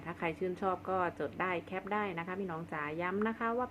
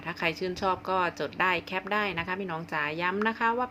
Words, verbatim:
ถ้าใครชื่นชอบก็จดได้แคปได้นะคะพี่น้องจ๋าย้ำนะคะว่า